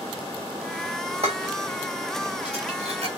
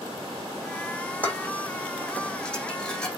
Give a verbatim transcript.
(no speech)